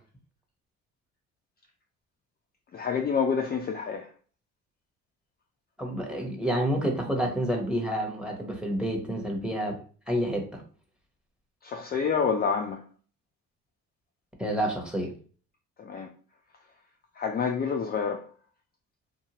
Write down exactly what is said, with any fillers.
الحاجات دي موجودة فين في الحياة؟ أب- يعني ممكن تاخدها تنزل بيها، هتبقى في البيت تنزل بيها أي حتة. شخصية ولا عامة؟ آه، لا، شخصية. تمام. حجمها كبير ولا صغيرة؟